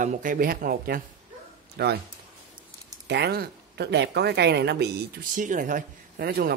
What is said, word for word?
một cây B H một nha. Rồi cán rất đẹp, có cái cây này nó bị chút xíu này thôi. Nói chung là